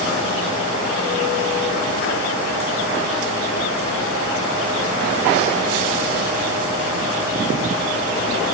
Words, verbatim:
(no speech)